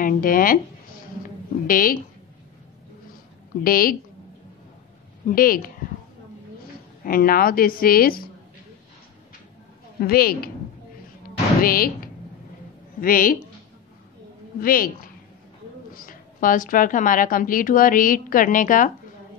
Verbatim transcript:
and then dig, dig, dig. And now this is wig, wig, wig, wig. First work हमारा complete हुआ. Read करने का